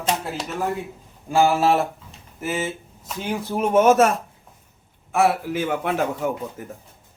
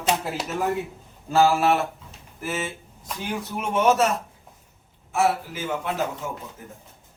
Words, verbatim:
ਤਾਂ ਕਰੀ ਚੱਲਾਂਗੇ ਨਾਲ ਨਾਲ। ਤੇ ਸੀਲ ਸੂਲ ਬਹੁਤ ਆ। ਆ ਲੇਵਾ ਭਾਂਡਾ ਵਿਖਾਓ ਪੁੱਤੇ ਦਾ।